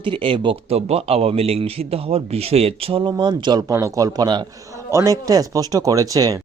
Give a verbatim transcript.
এই বক্তব্য আওয়ামী লীগ নিষিদ্ধ হওয়ার বিষয়ে চলমান জল্পনা কল্পনা অনেকটা স্পষ্ট করেছে।